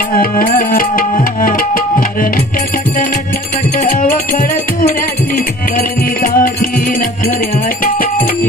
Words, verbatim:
नटखट नटखट अवखळ तुऱ्याची करणी दाढी नखऱ्याची